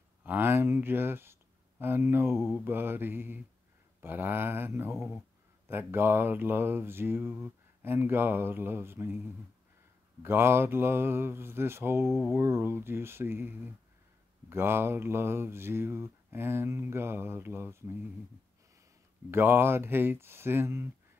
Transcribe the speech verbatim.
I'm just a nobody, but I know that God loves you and God loves me. God loves this whole world, you see. God loves you and God loves me. God hates sin,